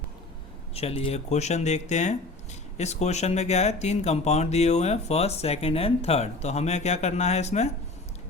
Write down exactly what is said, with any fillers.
चलिए क्वेश्चन देखते हैं। इस क्वेश्चन में क्या है, तीन कंपाउंड दिए हुए हैं, फर्स्ट सेकंड एंड थर्ड। तो हमें क्या करना है, इसमें